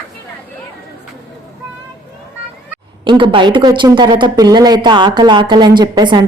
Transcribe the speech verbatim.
ఇంకా బయటకు వచ్చిన తర్వాత పిల్లలైతే ఆకలి ఆకలి అని చెప్పేసి